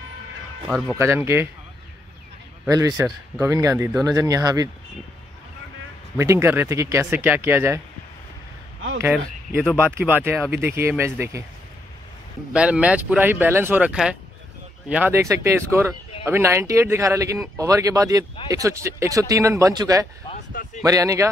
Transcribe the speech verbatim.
और बोकाजान के well wisher Govind Gandhi दोनों जन यहाँ भी मीटिंग कर रहे थे कि कैसे क्या किया जाए। खैर ये तो बात की बात है। अभी देखिए ये मैच देखे, मैच पूरा ही बैलेंस हो रखा है। यहाँ देख सकते हैं स्कोर अभी अट्ठानवे दिखा रहा है, लेकिन ओवर के बाद ये एक सौ तीन रन बन चुका है मरियानी का।